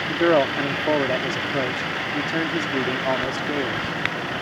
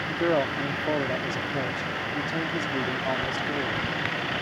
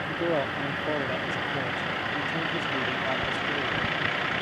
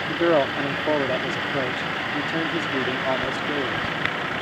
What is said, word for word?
The girl, coming forward at his approach, returned his greeting almost gaily.